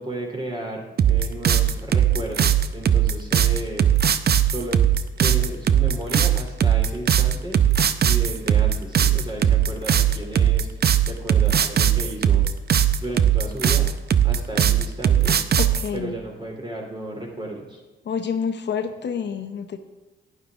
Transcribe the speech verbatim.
puede crear eh, nuevos recuerdos. Entonces, eh, solo tiene su memoria hasta ese instante y desde antes, ¿sí? O sea, él se acuerda de quién es, se acuerda de lo que hizo durante toda su vida hasta ese instante, okay. Pero ya no puede crear nuevos recuerdos. Oye, muy fuerte, no te